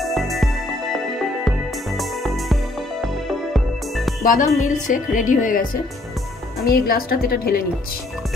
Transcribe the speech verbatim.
বাদাম milkshake ready হয়ে গেছে। আমি এই গ্লাসটাতে এটা ঢেলে নিচ্ছি।